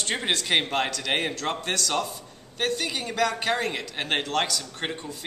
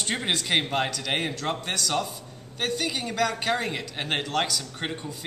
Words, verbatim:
Distributors came by today and dropped this off. They're thinking about carrying it and they'd like some critical feedback.